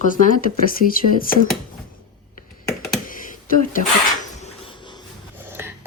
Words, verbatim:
знаєте, просвічується. То так от.